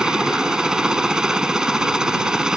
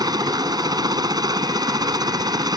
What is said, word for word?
(no speech)